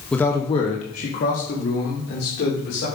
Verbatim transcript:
Without a word, she crossed the room and stood beside